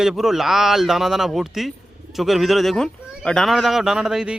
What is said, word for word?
পুরো লাল দানা দানা ভর্তি চোখের ভিতরে দেখুন। আর ডানাটা দেখাও, ডানাটা দেখি